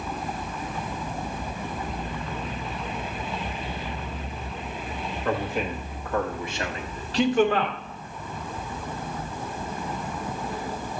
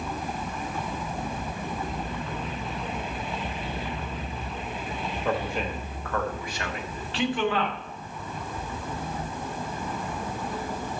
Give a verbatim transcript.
From within, Carter was shouting, "Keep them out!"